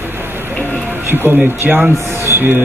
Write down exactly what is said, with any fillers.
și comercianți și